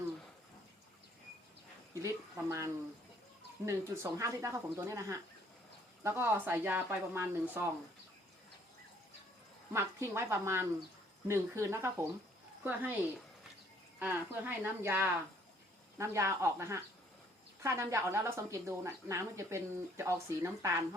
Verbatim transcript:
กี่ลิตรประมาณ หนึ่งจุดสองห้า ลิตรนะครับผมตัวนี้นะฮะแล้วก็ใส่ยาไปประมาณหนึ่งซองหมักทิ้งไว้ประมาณหนึ่งคืนนะครับผมเพื่อให้อ่าเพื่อให้น้ำยาน้ำยาออกนะฮะถ้าน้ำยาออกแล้วเราสังเกตดูนะน้ำมันจะเป็นจะออกสีน้ำตาล